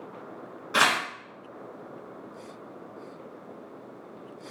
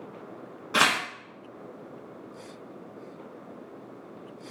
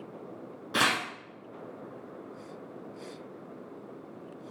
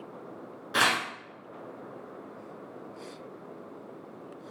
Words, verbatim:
(no speech)